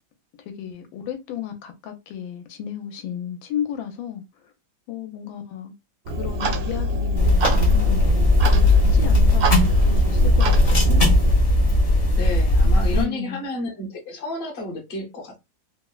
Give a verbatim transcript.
되게 오랫동안 가깝게 지내오신 친구라서 어 뭔가 그런 이야기나 내용이 별로 쉽지 않다고 느껴졌을 것 같거든요. 네. 아마 이런 음. 얘기하면은 되게 서운하다고 느낄 것 같아요.